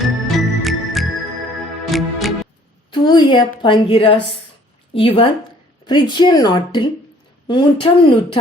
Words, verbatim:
தூய பங்கிராஸ். இவன் பிரிஜியன் நாட்டில் மூன்றாம் நூற்றாண்டு